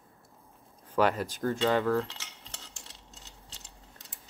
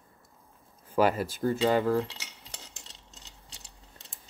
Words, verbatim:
flathead screwdriver,